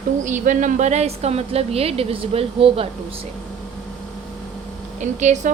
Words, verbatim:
To even number है, इसका मतलब ये डिविजिबल होगा टू से। In case of